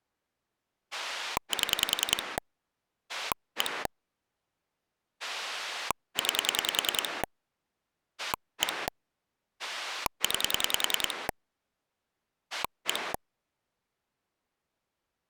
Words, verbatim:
(no speech)